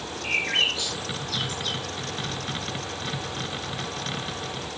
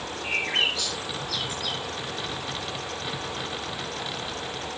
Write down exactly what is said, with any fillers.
(no speech)